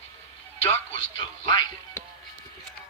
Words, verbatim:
Duck was delighted.